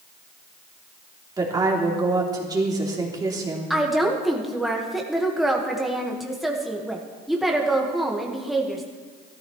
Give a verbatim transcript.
But I will go up to Jesus and kiss him. I don't think you are a fit little girl for Diana to associate with. You better go home and behave yourself.